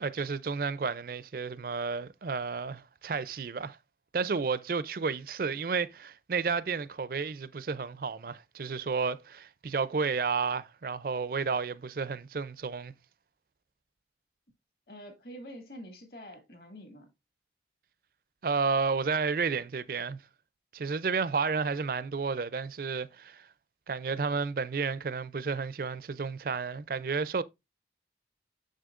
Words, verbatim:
呃，就是中餐馆的那些什么呃菜系吧。但是我只有去过一次，因为那家店的口碑一直不是很好嘛，就是说比较贵呀，然后味道也不是很正宗。呃，可以问一下你是在哪里吗？呃，我在瑞典这边，其实这边华人还是蛮多的，但是感觉他们本地人可能不是很喜欢吃中餐，感觉受